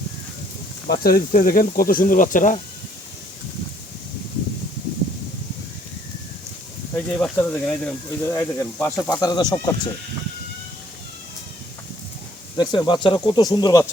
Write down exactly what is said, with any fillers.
বাচ্চারা দিতে দেখেন কত সুন্দর বাচ্চারা। এই যে এই বাচ্চারা দেখেন, এই দেখেন এই দেখেন পাশে পাতাটা সব খাচ্ছে, দেখছেন বাচ্চারা কত সুন্দর বাচ্চা।